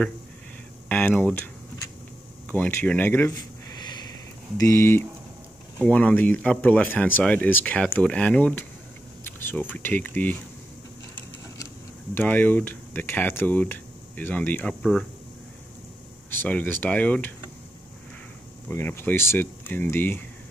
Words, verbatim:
anode going to your negative. The one on the upper left hand side is cathode anode. So if we take the diode, the cathode is on the upper side of this diode. We're going to place it in the